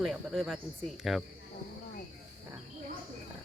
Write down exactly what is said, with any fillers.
แล้วก็เลยว่าจังซี่ครับ